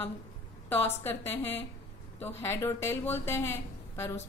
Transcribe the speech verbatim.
हम टॉस करते हैं तो हेड और टेल बोलते हैं, पर उसमें